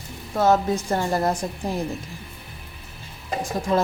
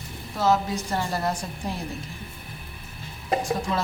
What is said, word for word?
तो आप भी इस तरह लगा सकते हैं। ये देखें, इसको थोड़ा